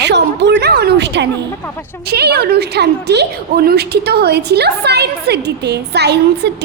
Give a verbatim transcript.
সম্পূর্ণ অনুষ্ঠানে। সেই অনুষ্ঠানটি অনুষ্ঠিত হয়েছিল সায়েন্স সিটিতে। Science city